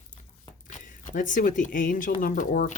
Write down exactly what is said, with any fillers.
Let's see what the angel number oracle